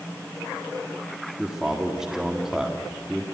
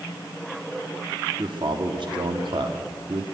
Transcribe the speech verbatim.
Your father was John Platt, good